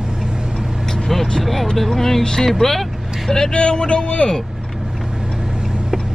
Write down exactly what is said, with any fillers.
Bro, chill out with that lame shit, bro. Put that damn window up.